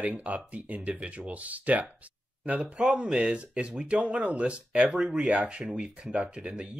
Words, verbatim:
adding up the individual steps. Now the problem is, is we don't want to list every reaction we've conducted in the